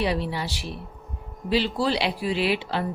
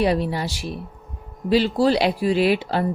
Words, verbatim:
अविनाशी, बिल्कुल एक्यूरेट